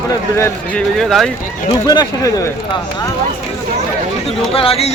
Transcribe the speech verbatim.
ডুববে না শেষ হয়ে যাবে ঢোকার আগেই